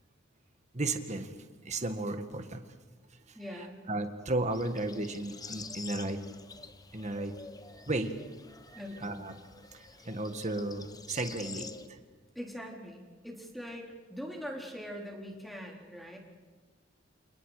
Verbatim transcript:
Discipline is the more important. Uh, throw our garbage in, in, in the right in the right way, Okay. uh, and also segregate. Exactly. It's like doing our share that we can, right?